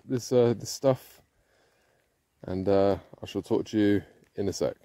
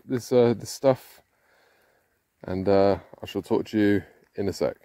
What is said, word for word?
this uh, this stuff, and uh, I shall talk to you in a sec.